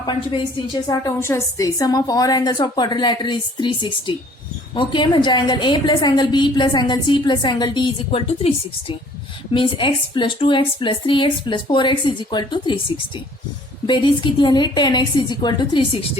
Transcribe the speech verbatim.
मापांची बेरीज तीनशे साठ अंश असते. सम of all angles of quadrilateral is three sixty. Okay, म्हणजे angle A plus angle B plus angle C plus angle D is equal to three sixty. Means x plus two x plus three x plus four x is equal to three sixty. बेरीज किती आली? Ten x is equal to three sixty.